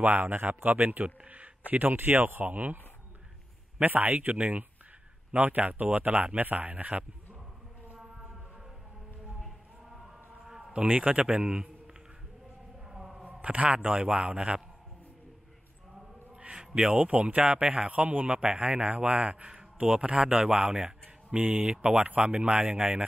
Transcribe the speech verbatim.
วาวนะครับก็เป็นจุดที่ท่องเที่ยวของแม่สายอีกจุดหนึ่งนอกจากตัวตลาดแม่สายนะครับตรงนี้ก็จะเป็นพระธาตุดอยวาวนะครับเดี๋ยวผมจะไปหาข้อมูลมาแปะให้นะว่าตัวพระธาตุดอยวาวเนี่ยมีประวัติความเป็นมาอย่างไงนะ